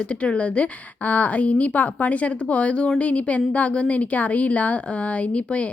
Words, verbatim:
എടുത്തിട്ടുള്ളത്. ഇനി പണിസ്ഥലത്ത് പോയതുകൊണ്ട് ഇനിയിപ്പോൾ എന്താകുമെന്ന് എനിക്കറിയില്ല. ഇനിയിപ്പോൾ